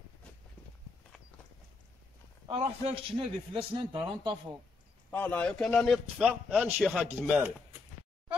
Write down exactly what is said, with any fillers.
راح فيك تنادي فلاسنا ندار نطفو. اه لا كان راني طفى هانشي حق زماري.